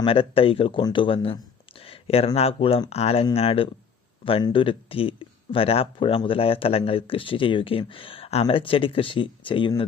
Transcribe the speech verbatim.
മരത്തൈകൾ കൊണ്ടുവന്ന് എറണാകുളം, ആലങ്ങാട്, വണ്ടുരുത്തി, വരാപ്പുഴ മുതലായ സ്ഥലങ്ങളിൽ കൃഷി ചെയ്യുകയും അമരച്ചെടി കൃഷി ചെയ്യുന്നത്